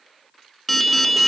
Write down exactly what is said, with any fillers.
(no speech)